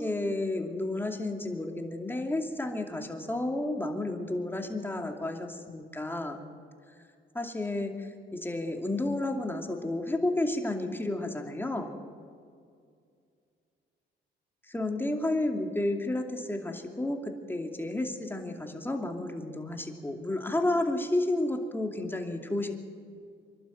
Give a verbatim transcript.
예 운동을 하시는진 모르겠는데 "헬스장에 가셔서 마무리 운동을 하신다."라고 하셨으니까 사실 이제 운동을 하고 나서도 회복의 시간이 필요하잖아요. 그런데 화요일, 목요일 필라테스를 가시고 그때 이제 헬스장에 가셔서 마무리 운동하시고 물론 하루하루 쉬시는 것도 굉장히 좋으신